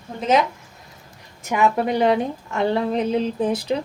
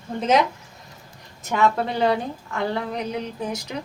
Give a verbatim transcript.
ముందుగా చేప మిల్లని అల్లం వెల్లుల్లి పేస్ట్,